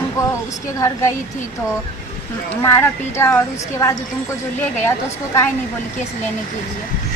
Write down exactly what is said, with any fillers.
तुमको उसके घर गई थी तो मारा पीटा और उसके बाद तुमको जो ले गया तो उसको काहे नहीं बोली केस लेने के लिए।